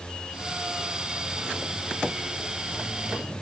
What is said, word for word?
(no speech)